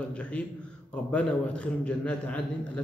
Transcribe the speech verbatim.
الجحيم. ربنا وادخلهم جنات عدن